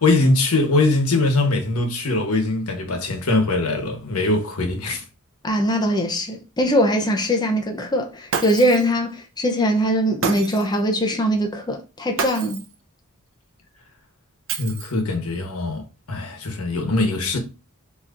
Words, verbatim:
我已经去，我已经基本上每天都去了，我已经感觉把钱赚回来了，没有亏。啊，那倒也是，但是我还想试一下那个课。有些人他之前他就每周还会去上那个课，太赚了。那个课感觉要，哎，就是有那么一个事